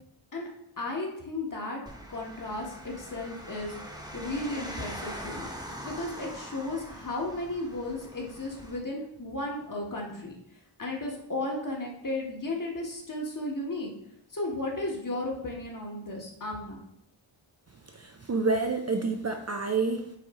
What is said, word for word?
And I think that contrast itself is really impressive too, because it shows how many worlds exist within one uh, country, and it is all connected, yet it is still so unique. So, what is your opinion on this, Amna? Well, Deepa, I